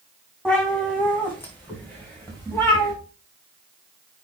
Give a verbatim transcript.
(no speech)